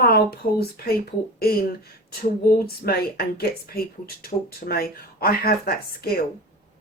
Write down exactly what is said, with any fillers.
pulls people in towards me and gets people to talk to me. I have that skill.